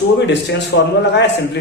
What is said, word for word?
जो भी distance formula लगाया सिंपली